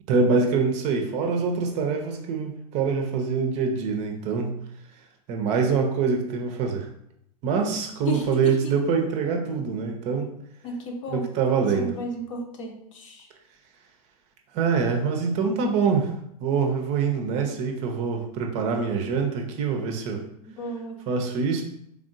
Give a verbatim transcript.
Então é basicamente isso aí. Fora as outras tarefas que o cara já fazia no dia a dia, né? Então é mais uma coisa que tem pra fazer. Mas, como eu falei antes, deu para entregar tudo, né? Então Ah, que é o que bom. tá Isso é o valendo. mais importante. Ah, é, mas então tá bom. Vou, eu vou indo nessa aí que eu vou preparar minha janta aqui, vou ver se eu Boa. faço isso.